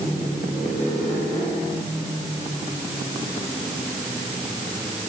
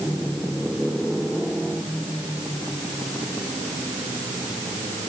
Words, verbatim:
(no speech)